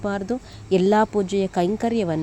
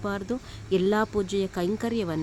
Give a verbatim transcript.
ಬಾರದು ಎಲ್ಲ ಪೂಜೆಯ ಕೈಂಕರ್ಯವನ್ನು